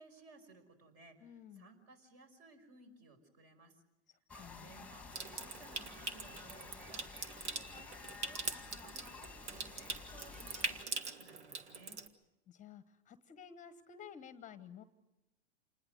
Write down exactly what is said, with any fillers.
シェアすることでうん。参加しやすい雰囲気を作れます。そっか。で、小さな発表など目立ったコメントを使うと参加が自然と始まりやすくなりますね。じゃあ、発言が少ないメンバーにも